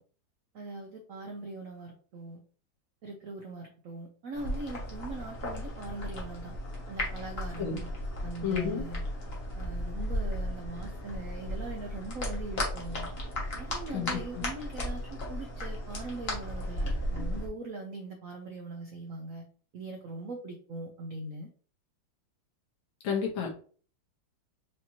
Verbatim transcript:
அதாவது பாரம்பரிய உணவா இருக்கட்டும், இருக்கிற உணவா இருக்கட்டும். ஆனா வந்து எனக்கு ரொம்ப நாட்டம் வந்து பாரம்பரிய உணவு தான். அந்த பலகாரம், சரி. அந்த ம்ஹ்ம். அ ரொம்ப அந்த வாசனை இதெல்லாம் எனக்கு ரொம்ப வந்து இழுக்கும். அதே மாதிரி கண்டிப்பா. உங்களுக்கு ஏதாச்சும் புடிச்ச பாரம்பரிய உணவுகளா இருக்கட்டும், உங்க ஊர்ல வந்து இந்த பாரம்பரிய உணவு செய்வாங்க. இது எனக்கு ரொம்ப பிடிக்கும் அப்படின்னு. கண்டிப்பா.